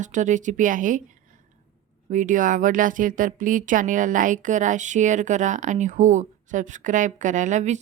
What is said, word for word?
Master recipe आहे। Video आवडला असेल तर प्लीज चॅनेलला लाईक करा, शेअर करा आणि हो सबस्क्राईब करायला विसरू